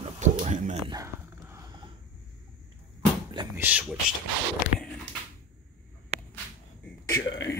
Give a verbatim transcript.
I'm gonna pull him in. Let me switch to my right hand. Okay.